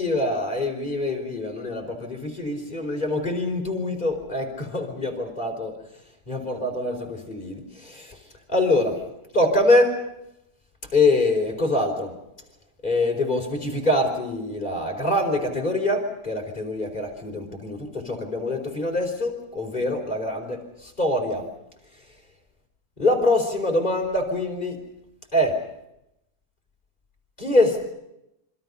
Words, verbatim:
Evviva, evviva, evviva, non era proprio difficilissimo, ma diciamo che l'intuito, ecco, mi ha portato, mi ha portato verso questi lidi. Allora, tocca a me, e cos'altro? Eh, devo specificarti la grande categoria, che è la categoria che racchiude un pochino tutto ciò che abbiamo detto fino adesso, ovvero la grande storia. La prossima domanda quindi è: chi è